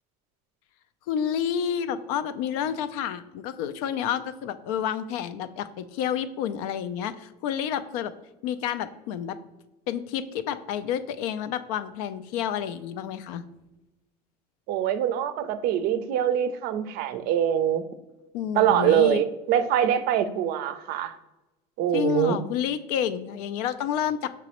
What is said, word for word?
คุณลี่แบบอ้อแบบมีเรื่องจะถามก็คือช่วงนี้อ้อก็คือแบบเออวางแผนแบบอยากไปเที่ยวญี่ปุ่นอะไรอย่างเงี้ยคุณลี่แบบเคยแบบมีการแบบเหมือนแบบเป็นทริปที่แบบไปด้วยตัวเองแล้วแบบวางแพลนเที่ยวอะไรอย่างงี้บ้างไหมคะโอ้ยคุณอ้อปกติรีเที่ยวรีทำแผนเองอืตลอดเลยมไม่ค่อยได้ไปทัวร์ค่ะอืมจริงเหรอคุณลี่เก่งอะอย่างนี้เราต้องเริ่มจาก